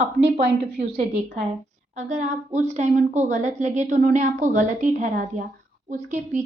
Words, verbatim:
अपने point of view से देखा है। अगर आप उस टाइम उनको गलत लगे तो उन्होंने आपको गलत ही ठहरा दिया। उसके पीछे